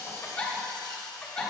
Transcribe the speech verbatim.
(no speech)